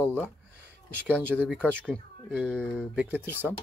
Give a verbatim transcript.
Allah işkencede birkaç gün e, bekletirsem